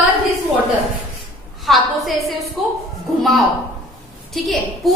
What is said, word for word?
This water, हाथों से ऐसे उसको घुमाओ, ठीक है।